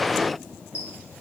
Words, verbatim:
(no speech)